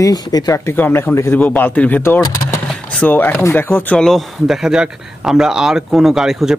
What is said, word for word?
এই ট্রাকটিকেও আমরা এখন রেখে দিব বালতির ভেতর। সো এখন দেখো, চলো দেখা যাক আমরা আর কোনো গাড়ি খুঁজে